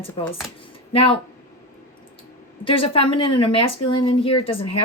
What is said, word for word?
Pentacles. Now, there's a feminine and a masculine in here. It doesn't have